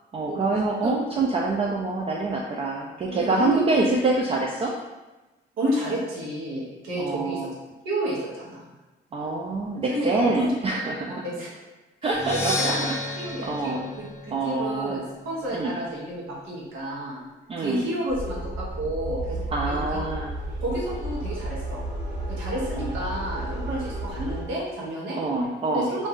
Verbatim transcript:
어, 그 아이가 엄청 잘한다고 뭐 난리 났더라. 걔가 한국에 있을 때도 잘했어? 너무 잘했지. 걔 어. 저기 있었어. 피오에 있었잖아. 어, 넥센. 어, 넥센. 어, 그, 그 어. 팀은 스폰서에 응. 따라서 이름이 바뀌니까 응. 뒤에 히어로즈만 똑같고 계속 바뀌니까 아. 거기서도 되게 잘했어. 잘했으니까 샌프란시스코 갔는데 작년에 어, 어. 근데 생각